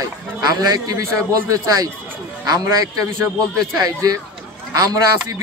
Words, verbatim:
আমরা একটি বিষয় বলতে চাই আমরা একটা বিষয় বলতে চাই যে আমরা আছি